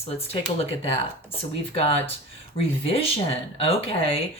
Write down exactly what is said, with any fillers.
So let's take a look at that. So we've got revision. Okay.